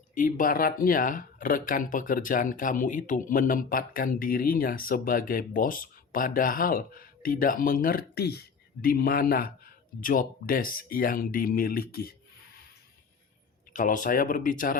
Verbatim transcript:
Ibaratnya rekan pekerjaan kamu itu menempatkan dirinya sebagai bos, padahal tidak mengerti di mana job desk yang dimiliki. Kalau saya berbicara